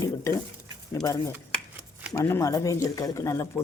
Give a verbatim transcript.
விட்டு இங்கே பாருங்கள் மண் மழை பெஞ்சிருக்கு, அதுக்கு நல்லா